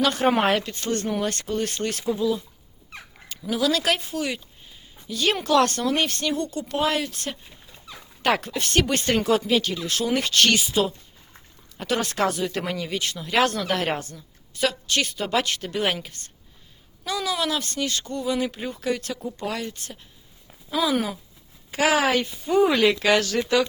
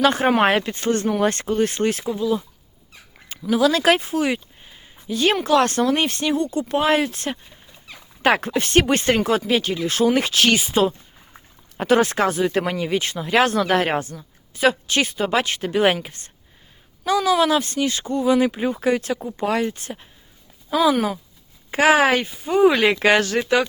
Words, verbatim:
Одна хромає, підслизнулась, коли слизько було. Ну вони кайфують. Їм класно, вони в снігу купаються. Так, всі бистренько відмітили, що у них чисто. А то розказуєте мені вічно, грязно да грязно. Все, чисто, бачите, біленьке все. Ну, ну, вона в сніжку, вони плюхкаються, купаються. Оно, кайфулі, каже, то